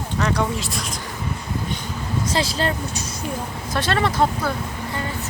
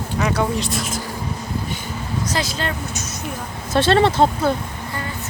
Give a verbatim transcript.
Ayakkabım yırtıldı. Saçlarım uçuşuyor. Saçlar ama tatlı. Evet.